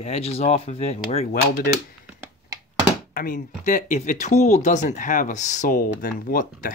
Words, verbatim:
the edges off of it and where he welded it. I mean, that, if a tool doesn't have a soul, then what the